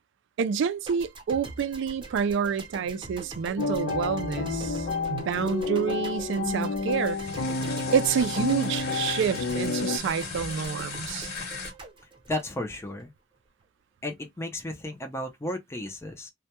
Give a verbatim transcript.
And Gen Z openly prioritizes mental wellness, boundaries, and self care. It's a huge shift in societal norms. That's for sure. And it makes me think about workplaces.